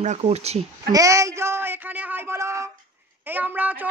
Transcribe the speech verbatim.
আমরা করছি। এই যে এখানে হাই বলো, এই আমরা